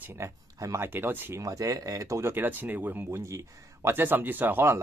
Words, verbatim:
錢咧係賣幾多錢，或者誒到咗幾多錢你會唔滿意，或者甚至上可能